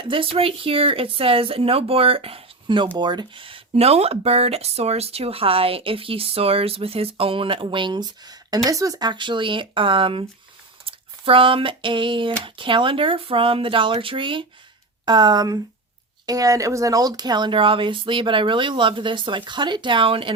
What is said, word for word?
This right here, it says no board, no board, no bird soars too high if he soars with his own wings. And this was actually um, from a calendar from the Dollar Tree. Um, and it was an old calendar, obviously, but I really loved this, so I cut it down and